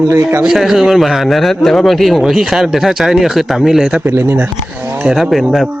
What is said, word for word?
เลยครับใช่คือมันหวานนะถ้าแต่ว่าบางทีผมก็ขี้ค้านแต่ถ้าใช้นี่ก็คือต่ำนี่เลยถ้าเป็นเลยนี่นะแต่ถ้าเป็นแบบ